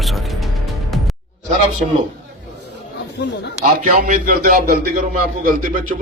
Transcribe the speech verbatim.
Sir आप सुन लो, आप सुन लो ना, आप क्या उम्मीद करते हो? आप गलती करो, मैं आपको गलती पे चुप